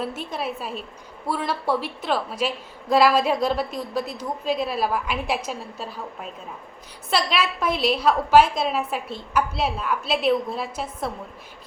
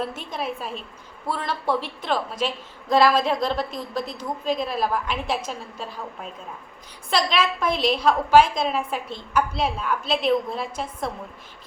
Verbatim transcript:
बंदी करायचं आहे. पूर्ण पवित्र म्हणजे घरामध्ये अगरबत्ती उदबत्ती धूप वगैरे लावा आणि त्याच्यानंतर हा उपाय करा. सगळ्यात पहिले हा उपाय करण्यासाठी आपल्याला आपल्या देवघराच्या समोर